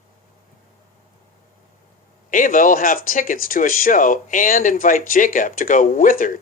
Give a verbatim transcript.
Ava will have tickets to a show and invite Jacob to go with her